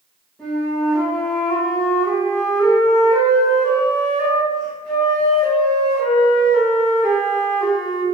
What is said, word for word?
(no speech)